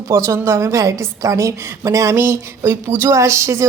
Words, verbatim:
পছন্দ। আমি ভ্যারাইটিস কানে মানে আমি ওই পুজো আসছে যে